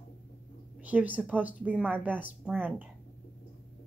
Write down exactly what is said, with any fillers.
She was supposed to be my best friend.